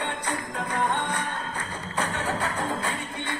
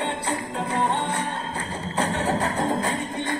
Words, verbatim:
చిన్నగా